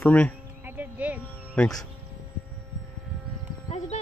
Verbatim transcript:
for me? I just did. Thanks.